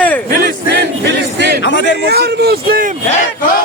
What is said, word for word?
ফিলিস্তিন ফিলিস্তিন আমাদের মুসলিম